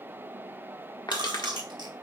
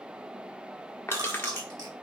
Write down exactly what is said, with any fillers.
(no speech)